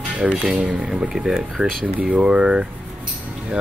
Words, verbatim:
everything. And look at that, Christian Dior.